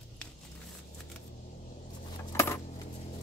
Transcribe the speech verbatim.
(no speech)